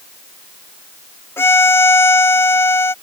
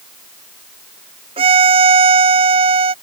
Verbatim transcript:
(no speech)